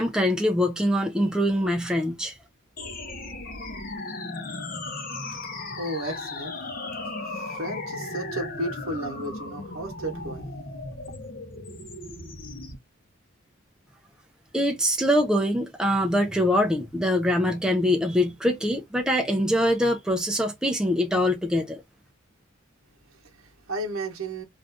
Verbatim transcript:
I'm currently working on improving my French. Oh, excellent. French is such a beautiful language, you know. How's that going? It's slow going, uh, but rewarding. The grammar can be a bit tricky, but I enjoy the process of piecing it all together. I imagine